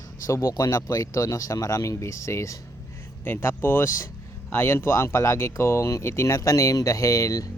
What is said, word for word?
subukan na po ito, no, sa maraming beses. Then tapos ayun po ang palagi kong itinatanim dahil